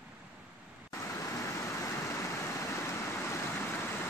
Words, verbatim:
(no speech)